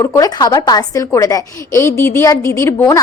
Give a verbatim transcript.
করে খাবার পার্সেল করে দেয়। এই দিদি আর দিদির বোন